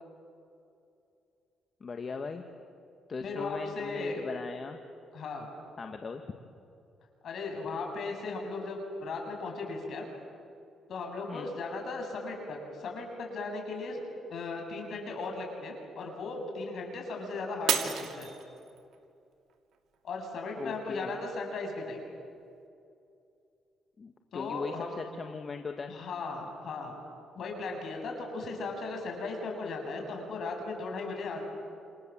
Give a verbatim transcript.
बढ़िया भाई। तो फिर वहां स्नोमैन से, तुमने जैसे बनाया। हाँ, हाँ बताओ। अरे वहां पे से हम लोग जब रात में पहुंचे बेस कैंप, तो हम लोग को हम्म। जाना था समिट तक। समिट तक जाने के लिए अ, तीन घंटे और लगते हैं, और वो तीन घंटे सबसे ज्यादा हार्डशिप होता है। और समिट पे हमको ओके। जाना था सनराइज के टाइम। तो क्योंकि वही हम, सबसे अच्छा मूवमेंट होता है। हाँ हाँ, वही प्लान किया था। तो उस हिसाब से अगर सनराइज पे हमको जाना है तो हमको रात में दो ढाई बजे